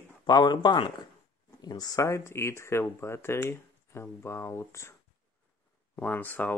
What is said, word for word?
power bank. Inside it have battery about one thousand